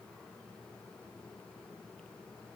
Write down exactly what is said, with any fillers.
(no speech)